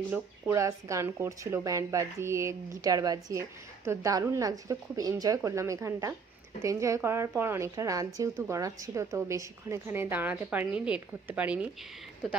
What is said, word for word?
লোক কোরাস গান করছিল ব্যান্ড বাজিয়ে গিটার বাজিয়ে, তো দারুণ লাগছিল, খুব এনজয় করলাম এখানটা। তো এনজয় করার পর অনেকটা রাত যেহেতু গড়াচ্ছিল তো বেশিক্ষণ এখানে দাঁড়াতে পারিনি, লেট করতে পারিনি। তো